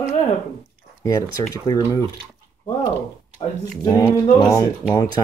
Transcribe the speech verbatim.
How did that happen? He had it surgically removed. Wow. I just didn't long, even notice long, it. Long time.